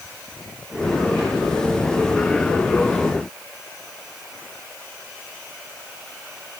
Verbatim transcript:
(no speech)